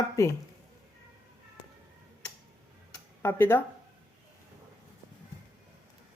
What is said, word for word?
পাপি পাপি দাও